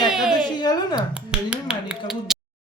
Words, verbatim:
একাদশী গেল না, ওই জন্য মানিক কাকু